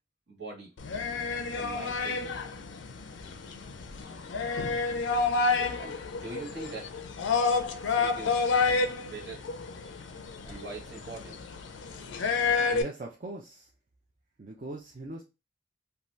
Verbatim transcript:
body. Do you think that Subscribe the light better and why it's important? Yes, of course, because you know